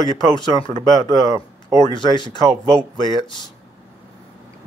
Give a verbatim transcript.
You post something about uh, organization called Vote Vets.